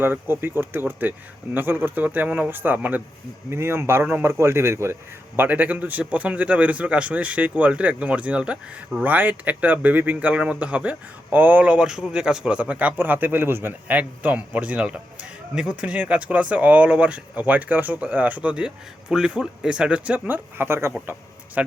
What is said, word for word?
Copy করতে করতে নকল করতে করতে এমন অবস্থা মানে মিনিমাম বারো নম্বর কোয়ালিটি বের করে। বাট এটা কিন্তু সে প্রথম যেটা বেরিয়েছিল কাশ্মীর সেই কোয়ালিটির একদম অরিজিনালটা রাইট একটা বেবি পিঙ্ক কালারের মধ্যে হবে, অল ওভার শুধু যে কাজ করা আছে আপনার কাপড় হাতে পেলে বুঝবেন একদম অরিজিনালটা নিখুঁত ফিনিশিংয়ের কাজ করা আছে, অল ওভার হোয়াইট কালার সুতো দিয়ে ফুললি ফুল। এই সাইড হচ্ছে আপনার হাতার কাপড়টা।